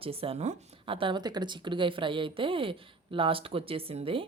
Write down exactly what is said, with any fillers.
చేశాను. ఆ తర్వాత ఇక్కడ చిక్కుడుకాయ ఫ్రై అయితే లాస్ట్కి వచ్చేసింది.